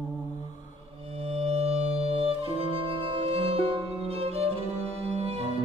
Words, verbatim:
(no speech)